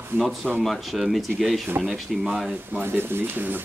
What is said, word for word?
not so much uh, mitigation, and actually my, my definition and